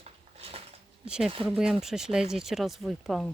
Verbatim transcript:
Dzisiaj próbujemy prześledzić rozwój pąk.